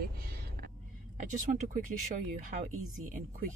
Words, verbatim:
I just want to quickly show you how easy and quick